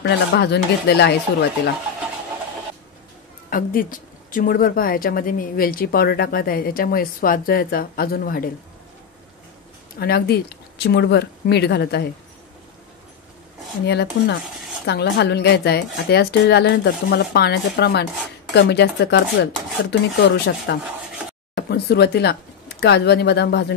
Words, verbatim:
आपल्याला भाजून घेतलेलं आहे सुरुवातीला. अगदी चिमूटभर पहा याच्यामध्ये मी वेलची पावडर टाकत आहे, याच्यामुळे स्वाद जो याचा अजून वाढेल. आणि अगदी चिमूटभर मीठ घालत आहे आणि याला पुन्हा चांगलं हलवून घ्यायचं आहे. आता या स्टेज आल्यानंतर तुम्हाला पाण्याचं प्रमाण कमी जास्त करायचं तर तुम्ही करू शकता. आपण सुरुवातीला काजू आणि बदाम भाजून